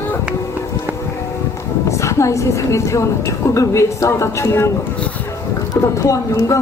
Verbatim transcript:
사나이 세상에 태어나 조국을 위해 싸우다 죽는 것, 그보다 더한 영광